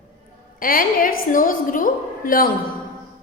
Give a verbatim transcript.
and its nose grew long.